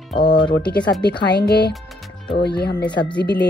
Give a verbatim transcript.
और रोटी के साथ भी खाएंगे। तो ये हमने सब्ज़ी भी ले